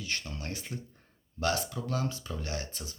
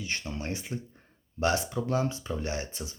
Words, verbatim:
логічно мислить, без проблем справляється з